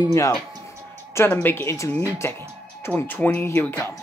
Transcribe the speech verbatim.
You know, trying to make it into New Tekken twenty twenty. Here we come.